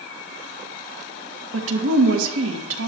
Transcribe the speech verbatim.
But to whom was he talking?